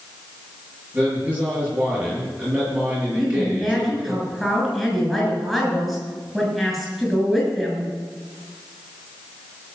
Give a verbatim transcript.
Then his eyes widened and met mine in a You can gaze imagine how proud and delighted I was when asked to go with them.